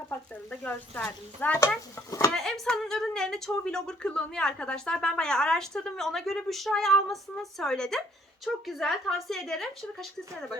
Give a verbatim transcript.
kapaklarını da gösterdim zaten. Ee, Emsa'nın ürünlerini çoğu vlogger kullanıyor arkadaşlar. Ben bayağı araştırdım ve ona göre Büşra'yı almasını söyledim. Çok güzel, tavsiye ederim. Şimdi kaşık sesine de bakın.